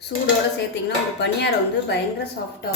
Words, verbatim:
சூடோடு சேர்த்திங்கன்னா உங்கள் பணியாரம் வந்து பயங்கர சாஃப்டாக